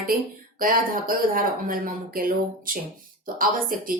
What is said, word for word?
માટે કયા કયો ધારો અમલમાં મૂકેલો છે. તો આવશ્યક ચીજ